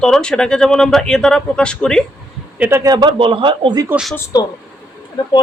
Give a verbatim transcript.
ত্বরণ, সেটাকে যেমন আমরা এ দ্বারা প্রকাশ করি, এটাকে আবার বলা হয় অভিকর্ষ স্তরণ। এটা